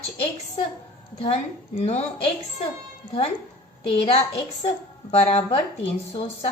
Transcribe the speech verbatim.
X धन नौ x धन तेरह एक्स बराबर तीन सौ साठ।